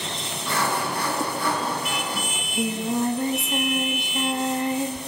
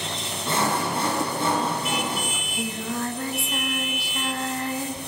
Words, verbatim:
You are the sunshine.